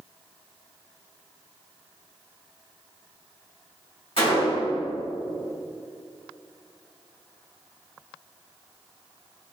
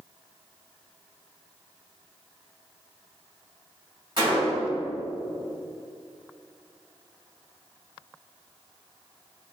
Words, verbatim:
(no speech)